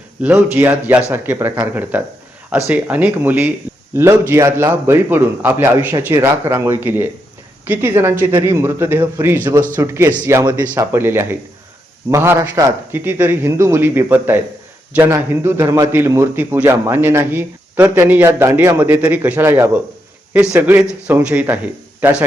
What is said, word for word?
Love जिहाद यासारखे प्रकार घडतात। असे अनेक मुली लव्ह जिहादला बळी पडून आपल्या आयुष्याची राख रांगोळी केली आहे। किती जणांचे तरी मृतदेह फ्रीज व सुटकेस यामध्ये सापडलेले आहेत। महाराष्ट्रात कितीतरी हिंदू मुली बेपत्ता आहेत, ज्यांना हिंदू धर्मातील मूर्तीपूजा मान्य नाही, तर त्यांनी या दांडियामध्ये तरी कशाला यावं, हे सगळेच संशयित आहे। त्यासाठी